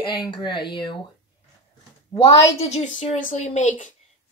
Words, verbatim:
angry at you. Why did you seriously make